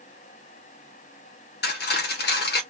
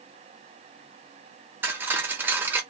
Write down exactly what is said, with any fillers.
(no speech)